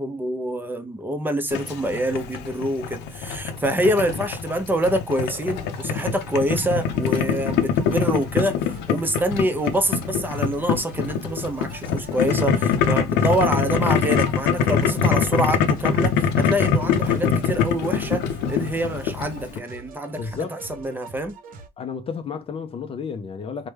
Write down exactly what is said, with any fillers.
وهم اللي سيرتهم عيال وبيضروه وكده. فهي ما ينفعش تبقى انت ولادك كويسين وصحتك كويسه وبتبر وكده ومستني وباصص بس على اللي ناقصك، ان انت مثلا معكش فلوس كويسه فبتدور على ده مع غيرك، مع انك لو بصيت على الصوره عنده كامله هتلاقي انه عنده حاجات كتير قوي وحشه اللي هي مش عندك، يعني انت عندك حاجات بالظبط. احسن منها، فاهم؟ انا متفق معاك تماما في النقطه دي. يعني اقول لك